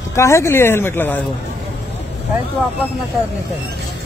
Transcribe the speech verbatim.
काहे के लिए हेलमेट लगाए हो? तो आपस में करनी चाहिए।